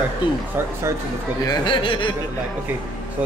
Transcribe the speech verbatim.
Part two. Sorry, sorry to let's go. Yeah. Like, okay.